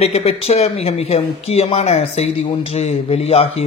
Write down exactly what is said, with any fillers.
கிடைக்கப்பெற்ற மிக மிக முக்கியமான செய்தி ஒன்று வெளியாகி